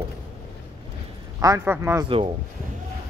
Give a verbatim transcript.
Einfach mal so.